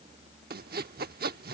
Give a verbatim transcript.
(no speech)